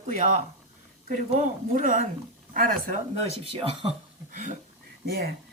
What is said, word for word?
고요. 그리고 물은 알아서 넣으십시오. 예.